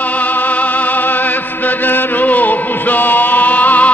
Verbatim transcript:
(no speech)